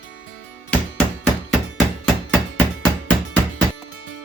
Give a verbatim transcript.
(no speech)